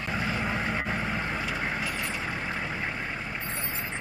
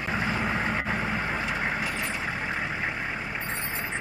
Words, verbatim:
(no speech)